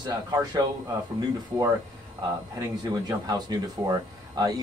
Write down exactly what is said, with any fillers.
Uh, car show uh, from noon to four, uh, petting zoo and jump house noon to four. Uh,